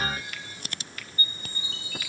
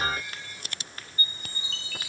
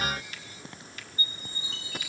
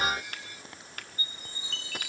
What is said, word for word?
(no speech)